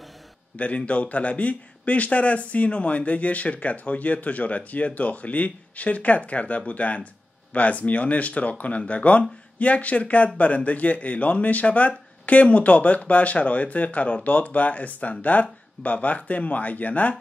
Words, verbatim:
در این داوطلبی بیشتر از سی نماینده شرکت‌های تجارتی داخلی شرکت کرده بودند و از میان اشتراک کنندگان یک شرکت برنده اعلان می شود که مطابق به شرایط قرارداد و استاندارد به وقت معینه